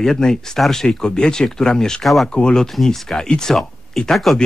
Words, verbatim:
jednej starszej kobiecie, która mieszkała koło lotniska. I co? I ta kobieta